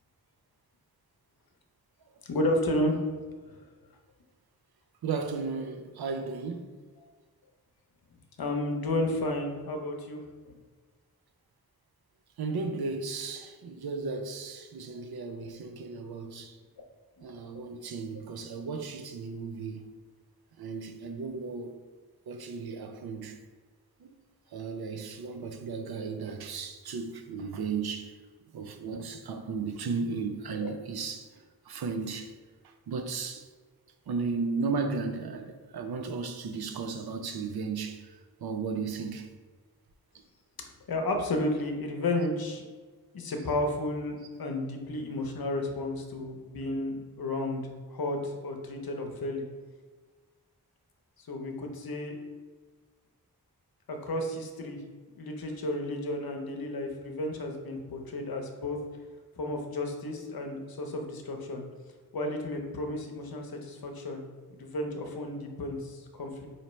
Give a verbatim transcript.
Good afternoon. Good afternoon. How you doing? I'm doing fine. How about you? I'm doing great. It's just that recently I've been thinking about uh, one thing because I watched it in a movie and I don't know what really happened. Uh, there is one particular guy that took revenge of what happened between him and his friend. But on a normal ground, I, I want us to discuss about revenge. Or what do you think? Yeah, absolutely. Revenge is a powerful and deeply emotional response to being wronged, hurt, or treated unfairly. So we could say across history, literature, religion, and daily life, revenge has been portrayed as both form of justice and source of destruction. While it may promise emotional satisfaction, revenge often deepens conflict.